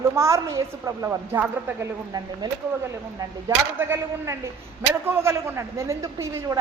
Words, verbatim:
పలుమార్లు యేసు ప్రభుల వారు జాగ్రత్త కలిగి ఉండండి, మెలకువ కలిగి ఉండండి, జాగ్రత్త కలిగి ఉండండి, మెలకువ కలిగి ఉండండి. నేను ఎందుకు టీవీ చూడాలి?